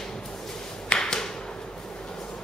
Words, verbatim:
(no speech)